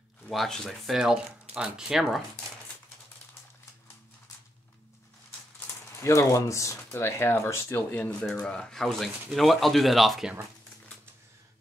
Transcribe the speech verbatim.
Watch as I fail on camera. The other ones that I have are still in their uh, housing. You know what? I'll do that off camera.